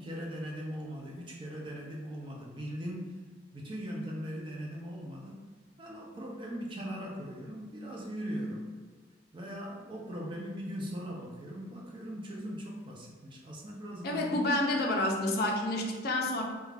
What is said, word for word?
İki kere denedim olmadı, üç kere denedim olmadı, bildim, bütün yöntemleri denedim olmadı. Ben o problemi bir kenara koyuyorum, biraz yürüyorum. Veya o problemi bir gün sonra bakıyorum, bakıyorum çözüm çok basitmiş. Aslında biraz... Evet, bu bende de var aslında, sakinleştikten sonra